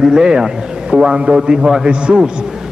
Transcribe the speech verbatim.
Galilea, cuando dijo a Jesús: